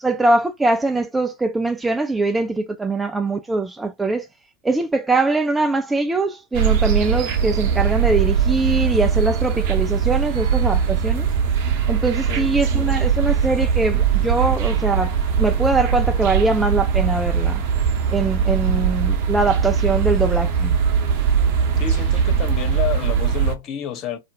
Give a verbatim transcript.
el trabajo que hacen estos que tú mencionas, y yo identifico también a, a muchos actores, es impecable, no nada más ellos, sino también los que se encargan de dirigir y hacer las tropicalizaciones o estas adaptaciones. Entonces sí, es una, es una serie que yo, o sea, me pude dar cuenta que valía más la pena verla en, en la adaptación del doblaje. Sí, siento que también la, la voz de Loki, o sea,